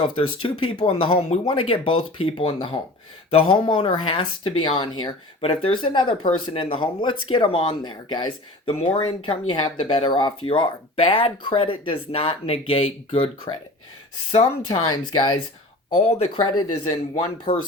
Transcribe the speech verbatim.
So if there's two people in the home, we want to get both people in the home. The homeowner has to be on here, but if there's another person in the home, let's get them on there, guys. The more income you have, the better off you are. Bad credit does not negate good credit. Sometimes, guys, all the credit is in one person.